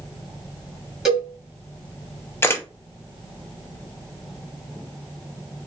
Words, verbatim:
(no speech)